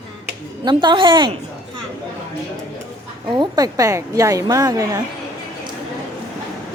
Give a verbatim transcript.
น้ำเต้าแห้งโอ้แปลกๆใหญ่มากเลยนะ